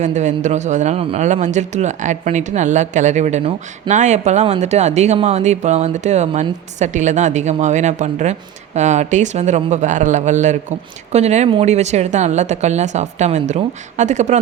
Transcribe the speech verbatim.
வந்து வெந்துடும். ஸோ அதனால் நல்லா மஞ்சள் தூள் ஆட் பண்ணிவிட்டு நல்லா கிளறி விடணும். நான் எப்போல்லாம் வந்துட்டு அதிகமாக வந்து இப்போ வந்துட்டு மண் சட்டியில் தான் அதிகமாகவே நான் பண்ணுறேன். டேஸ்ட் வந்து ரொம்ப வேறு லெவலில் இருக்கும். கொஞ்சம் நேரம் மூடி வச்சு எடுத்தால் நல்லா தக்காளிலாம் சாஃப்டாக வெந்துடும். அதுக்கப்புறம்